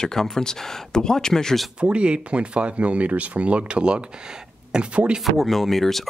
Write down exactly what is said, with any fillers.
circumference. The watch measures forty-eight point five millimeters from lug to lug and forty-four millimeters